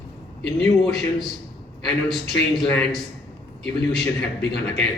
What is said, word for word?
In new oceans and on strange lands, evolution had begun again.